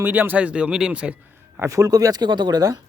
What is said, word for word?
Medium size দিও, medium size. আর ফুলকপি আজকে কত করে দা?